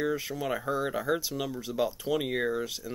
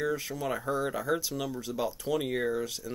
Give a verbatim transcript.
years from what I heard. I heard some numbers about twenty years, and